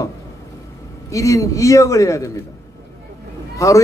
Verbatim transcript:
일 인 이역을 해야 됩니다.